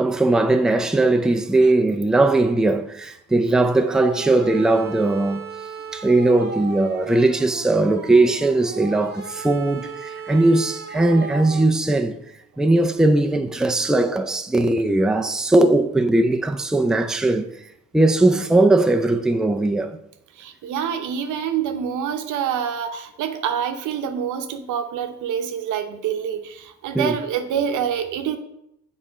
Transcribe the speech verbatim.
come from other nationalities, they love India. They love the culture. They love the you know the uh, religious uh, locations. They love the food, and you s- and as you said, many of them even dress like us. They are so open. They become so natural. They are so fond of everything over here. Yeah, even the most uh, like I feel the most popular place is like Delhi, and there Hmm. there uh, it is